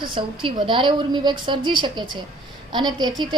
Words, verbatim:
સૌથી વધારે ઉર્મિવેગ સર્જી શકે છે અને તેથી તે